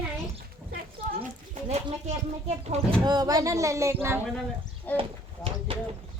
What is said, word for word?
เล็กไม่เก็บไม่เก็บเขาเออไว้นั่นเลยเล็กนะเออ